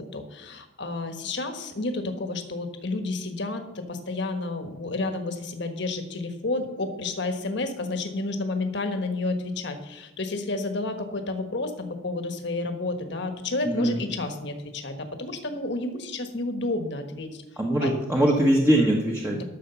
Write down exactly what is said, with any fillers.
То. А сейчас нету такого, что вот люди сидят постоянно у- рядом возле себя держат телефон, оп, пришла смс, значит, мне нужно моментально на нее отвечать. То есть, если я задала какой-то вопрос там, по поводу своей работы, да, то человек может Мгм. и час не отвечать, да, потому что ну, у него сейчас неудобно ответить. А может а может и весь день не отвечать?